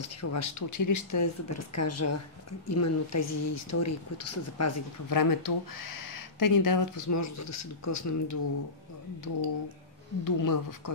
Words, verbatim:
във вашето училище, за да разкажа именно тези истории, които са запазени във времето. Те ни дават възможност да се докоснем до, до дума, в който